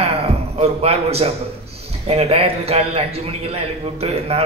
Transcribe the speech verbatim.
ஒரு பால் work shop எங்கள் director காலையில் அஞ்சு மணிக்கெல்லாம் எழுப்பி விட்டு நான்